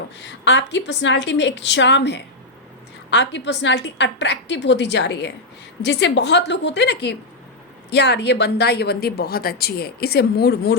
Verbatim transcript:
आपकी पर्सनालिटी में एक चार्म है, आपकी पर्सनालिटी अट्रैक्टिव होती जा रही है, जिससे बहुत लोग होते हैं ना कि यार ये बंदा ये बंदी बहुत अच्छी है, इसे मूड मूड